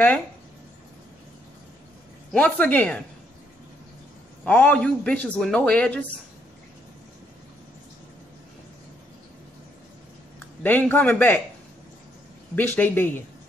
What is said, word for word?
Okay? Once again, all you bitches with no edges, they ain't coming back. Bitch, they dead.